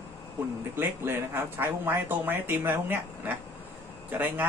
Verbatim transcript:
หุ่นเล็กๆเลยนะครับใช้พวกไม้โตไม้ติมอะไรพวกเนี้ยนะจะได้ง่าย